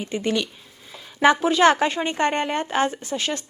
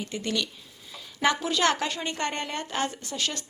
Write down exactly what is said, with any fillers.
माहिती दिली। नागपूरच्या आकाशवाणी कार्यालयात आज सशस्त्र